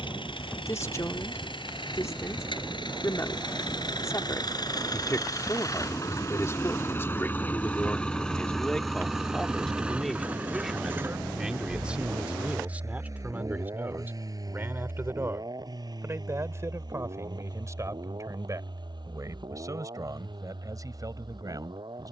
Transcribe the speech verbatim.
Disjoint, distant, remote, separate. He kicked so hard that his foot was breaking through the door, and his leg bumped almost into me. The fisherman, angry at seeing his meal snatched from under his nose, ran after the dog, but a bad fit of coughing made him stop and turn back. The wave was so strong that as he fell to the ground, his